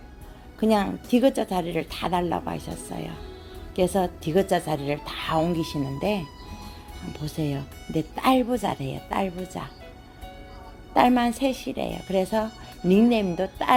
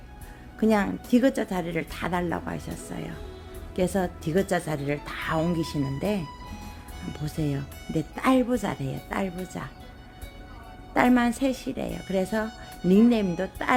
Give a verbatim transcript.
그냥 디귿자 자리를 다 달라고 하셨어요. 그래서 디귿자 자리를 다 옮기시는데 보세요. 근데 딸부자래요. 딸부자. 딸만 셋이래요. 그래서 닉네임도 딸